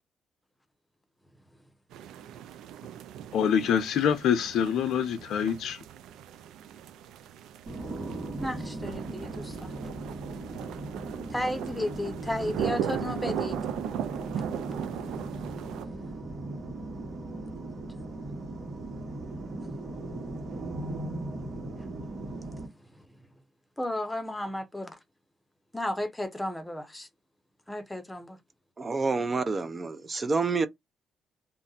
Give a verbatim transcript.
آل کسی رفت استقلال آجی تایید شد. نقش داریم دیگه دوستان، تایید بدید، تاییدیاتون رو بدید. برو آقای محمد برو. نه آقای پدرامه، ببخشید آقای پدرام برو. آقا اومدم اومدم صدام میاد؟